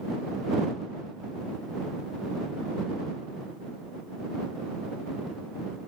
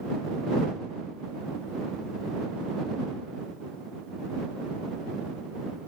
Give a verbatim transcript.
(no speech)